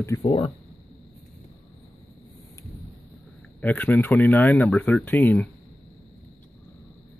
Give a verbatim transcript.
fifty-four. X-Men twenty-nine, number thirteen.